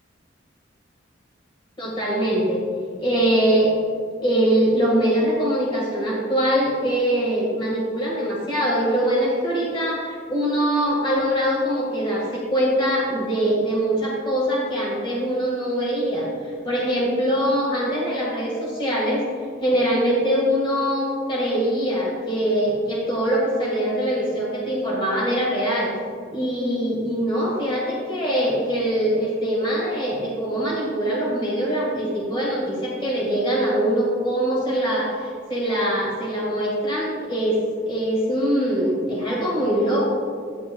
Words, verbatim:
Totalmente. Eh, el- los medios de comunicación actual eh, manipulan demasiado y lo bueno es que ahorita uno ha logrado como que darse cuenta de, de muchas cosas que antes uno no veía. Por ejemplo, antes de las redes sociales, generalmente uno creía que, que todo lo que salía en televisión que te informaban era real. Y, y no, fíjate que, que el, el tema de, de cómo manipulan los medios la- el tipo de noticias que le llegan a uno, cómo se la, se la, se la muestran, es, es, mm, es algo muy loco.